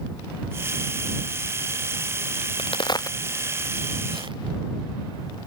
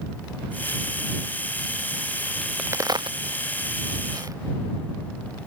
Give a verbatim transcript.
(no speech)